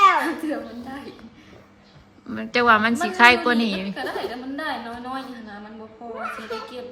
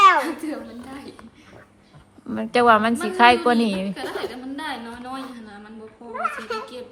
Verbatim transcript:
เดี๋ยวมันได้มันจะว่ามันสิคล้ายกว่านี้ก็ได้แต่มันได้น้อยๆนะมันบ่พอสิได้เก็บ